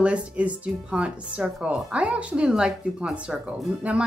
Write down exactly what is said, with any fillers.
list is DuPont Circle. I actually like DuPont Circle. Now, my